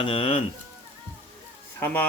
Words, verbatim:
는 사마